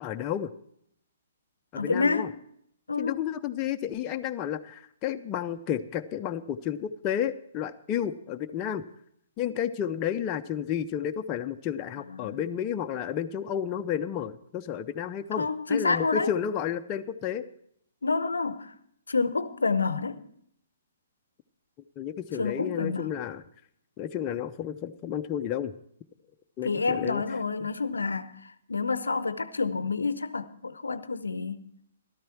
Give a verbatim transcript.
Ở đâu? Ở, ở Việt Nam, Nam đúng không? Ừ. Thì đúng rồi, còn gì? Thì ý anh đang bảo là cái bằng, kể cả cái bằng của trường quốc tế loại ưu ở Việt Nam, nhưng cái trường đấy là trường gì? Trường đấy có phải là một trường đại học ở bên Mỹ hoặc là ở bên châu Âu nó về nó mở cơ sở ở Việt Nam hay không? không hay là một cái đấy. Trường nó gọi là tên quốc tế? No, no, no. Trường Úc về mở đấy. Những cái trường, trường đấy nói chung là nói chung là nó không không, không ăn thua gì đâu. Mấy thì em nói rồi, nói chung là nếu mà so với các trường của Mỹ thì chắc là cũng không ăn thua gì.